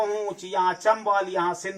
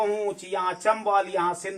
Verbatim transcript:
हूँ, यहाँ चंबल, यहाँ सिंध